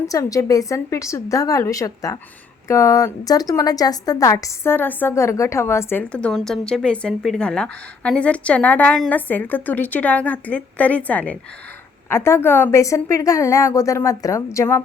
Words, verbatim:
चमचे बेसन पीठसुद्धा घालू शकता। जर तुम्हाला जास्त दाटसर असं गरगट हवं असेल तर दोन चमचे बेसन पीठ घाला आणि जर चना डाळ नसेल तर तुरीची डाळ घातली तरी चालेल। आता ग बेसन पीठ घालण्या अगोदर मात्र जेव्हा